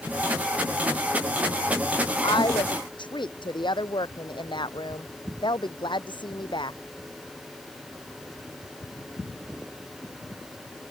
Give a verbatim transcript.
I was a treat to the other workmen in that room. They'll be glad to see me back.